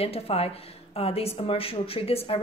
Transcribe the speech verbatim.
identify uh, these emotional triggers are